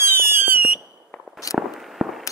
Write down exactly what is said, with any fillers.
(no speech)